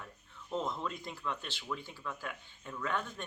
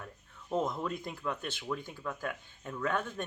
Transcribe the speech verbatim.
Oh, what do you think about this? Or what do you think about that? And rather than